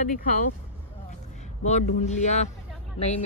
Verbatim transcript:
दिखाओ, बहुत ढूंढ लिया नहीं